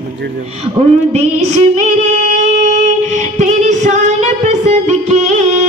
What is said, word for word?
ओ देश मेरे तेरी शान पसंद की